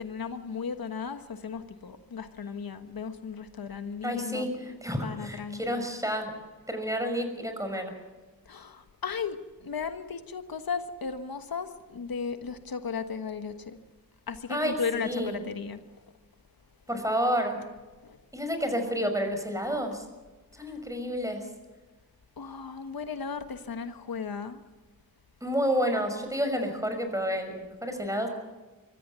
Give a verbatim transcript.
terminamos muy detonadas, hacemos tipo gastronomía, vemos un restaurante lindo, Ay, sí. pana, tranqui. Quiero ya terminar de ir a comer. Ay, me han dicho cosas hermosas de los chocolates de Bariloche. Así que Ay, quiero ver una sí. chocolatería. Por favor. Y yo sé que hace frío, pero los helados son increíbles. Oh, un buen helado artesanal juega. Muy buenos. Yo te digo, es lo mejor que probé. Los mejores helados